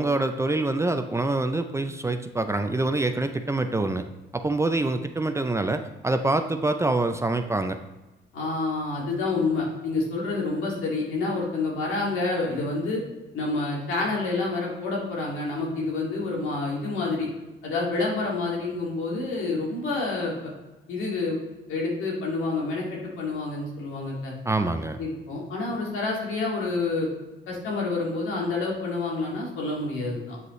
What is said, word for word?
அவங்களோட தொழில் வந்து அது உணவ வந்து போய் சுவைச்சு பார்க்குறாங்க. இது வந்து ஏற்கனவே திட்டமிட்ட ஒண்ணு. அப்பம்போது இவங்க திட்டமிட்டதுனால, அத பார்த்து பார்த்து அவங்க சமைப்பாங்க. ஆ அதுதான் உண்ம. நீங்க சொல்றது ரொம்ப சரி. ஏன்னா ஒருத்தவங்க வராங்க, இத வந்து நம்ம சேனல்ல எல்லாம் வேற போட போறாங்க. நமக்கு இது வந்து ஒரு மா இது மாதிரி, அதாவது விளம்பரம் மாதிரிங்கும்போது ரொம்ப ப இது எடுத்து பண்ணுவாங்க. மெனக்கெட்டு பண்ணுவாங்கன்னு சொல்லுவாங்கல்ல. ஆமாங்க. அப்படி இருக்கும். ஆனா ஒரு சராசரியா ஒரு கஸ்டமர் வரும்போது அந்த அளவு பண்ணுவாங்களான்னா சொல்ல முடியாது தான்.